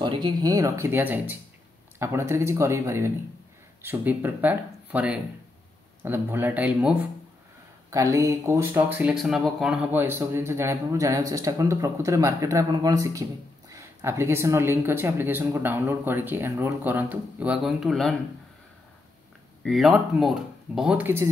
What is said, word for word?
କରିକି ହିଁ ରଖି ଦିଆଯାଇଛି। ଆପଣ ଏଥିରେ କିଛି କରିପାରିବେନି। Show B prepared for a volatile move. କାଲି କେଉଁ ଷ୍ଟକ୍ ସିଲେକ୍ସନ୍ ହେବ, କ'ଣ ହେବ, ଏସବୁ ଜିନିଷ ଜାଣିବା ପୂର୍ବରୁ ଜାଣିବାକୁ ଚେଷ୍ଟା କରନ୍ତୁ ପ୍ରକୃତରେ ମାର୍କେଟରେ ଆପଣ କ'ଣ ଶିଖିବେ। ଆପ୍ଲିକେସନ୍ର ଲିଙ୍କ୍ ଅଛି, ଆପ୍ଲିକେସନ୍କୁ ଡାଉନଲୋଡ୍ କରିକି ଏନରୋଲ୍ କରନ୍ତୁ। You R going to learn lot ମୋର୍, ବହୁତ କିଛି